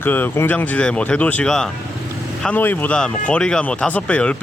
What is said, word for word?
그 공장지대 뭐 대도시가 하노이보다 뭐 거리가 뭐 다섯 배, 열 배